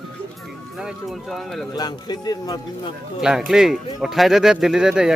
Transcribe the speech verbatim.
ক্লাংকলি উঠাই দে দে দিল্লী দে দে